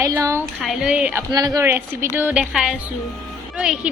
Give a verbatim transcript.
খাই লওঁ খাই লৈ আপোনালোকৰ ৰেচিপিটো দেখাই আছোঁ আৰু এইখিনি